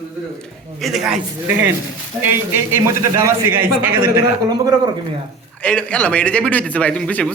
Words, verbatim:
এই দেখেন দেখেন এই এই মধ্যে ড্রামা আছে গাইস এক হাজার টাকা কলম্বো করে করো কি মিয়া এই এলা ভাই এটা যে ভিডিও দিতেছে ভাই তুমি বেশি